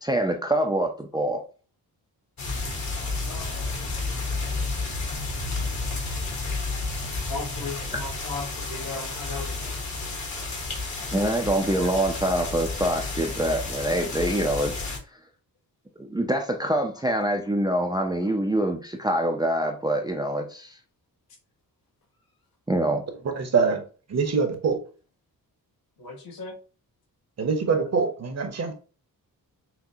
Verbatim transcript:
tearing the cover off the ball. And it ain't gonna be a long time for the Sox to get back. They, they, you know, it's that's a Cub town, as you know. I mean, you, you a Chicago guy, but you know, it's, you know, it's that. At least you got the Pope. What'd you say? At least you got the Pope. You ain't got a champ.